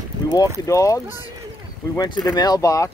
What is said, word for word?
We walked the dogs. We went to the mailbox.